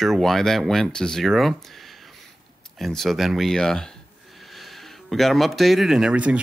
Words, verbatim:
sure why that went to zero. And so then we uh, we got them updated and everything's